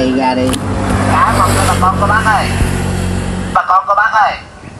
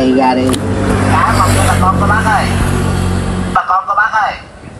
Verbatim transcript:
Ra đi. Cá không cho bà con của bác ơi. Bà con của bác ơi.